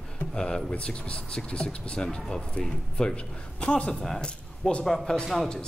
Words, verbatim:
uh, with sixty-six percent of the vote. Part of that was about personalities.